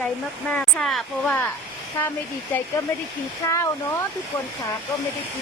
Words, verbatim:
ใจมากๆค่ะเพราะว่าถ้าไม่ดีใจก็ไม่ได้กินข้าวเนาะทุกคนค่ะก็ไม่ได้กิน